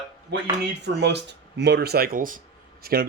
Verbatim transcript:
What you need for most motorcycles is going to